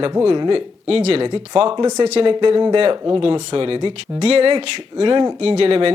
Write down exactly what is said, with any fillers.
Bu ürünü inceledik. Farklı seçeneklerinde olduğunu söyledik. Diyerek ürün incelemenin